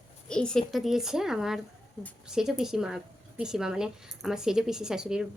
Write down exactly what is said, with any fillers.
এই সেটটা দিয়েছে আমার সেজো পিসিমা পিসিমা মানে আমার সেজো পিসি শাশুড়ির